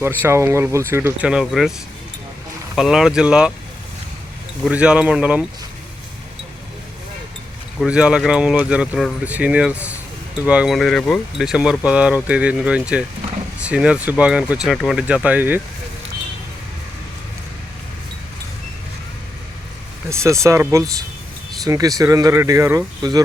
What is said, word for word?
వర్ష Ongole bulls YouTube channel friends, Palnadu జిల్లా గురిజాల మండలం గురిజాల గ్రామంలో జరుగుతున్నటువంటి సీనియర్స్ విభాగం అండి. రేపు డిసెంబర్ పదహారవ తేదీ నిర్వహించే సీనియర్స్ విభాగానికి వచ్చినటువంటి జత ఇవి. ఎస్ఎస్ఆర్ బుల్స్ సుంకి సురేందర్ రెడ్డి గారు, హుజూర్